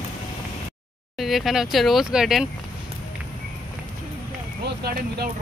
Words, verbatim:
এখানে হচ্ছে রোজ গার্ডেন, রোজ garden without